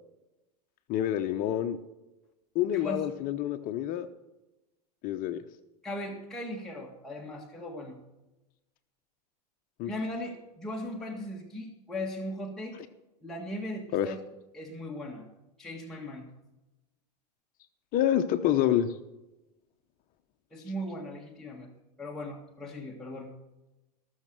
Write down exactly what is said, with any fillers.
Nieve de limón, un helado al Igual, final de una comida, diez de diez. cabe, cae ligero, además, que es lo bueno. Mira, Mm. mira, dale, yo voy a hacer un paréntesis aquí, voy a decir un hot take. La nieve de A ver, pistacho es muy buena. Change my mind. eh, está pasable. Es muy buena, legítimamente. Pero bueno, prosigue, perdón.